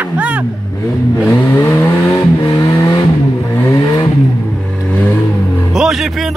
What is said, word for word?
Hoje